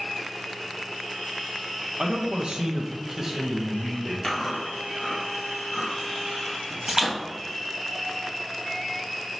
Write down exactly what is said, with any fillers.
I don't want a scene of kissing and weeping.